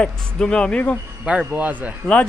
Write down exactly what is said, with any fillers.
Do meu amigo Barbosa. Lá de